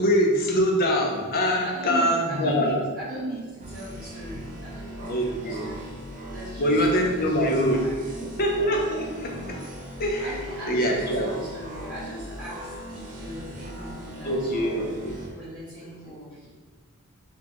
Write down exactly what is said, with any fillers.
Wait, slow down. Ah, calm down. I don't need to tell the story. I don't need to tell the Okay. story. Let's But you just wanted to know my own. I didn't ask you Yeah. to tell the story. I just asked if there was any moment that Okay, okay. you were letting go of.